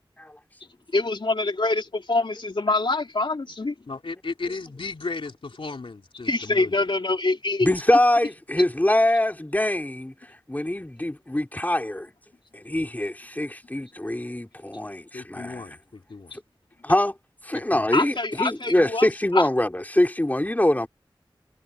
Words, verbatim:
It was one of the greatest performances of my life, honestly. No, it, it, it is the greatest performance since He the said, no, merger. no, no, it is. Besides his last game when he de- retired and he hit sixty-three points, man. sixty-one. sixty-one. Huh? No, I'll he tell you, I'll he tell you yeah, who else. I, sixty-one rather, sixty-one. You know what I'm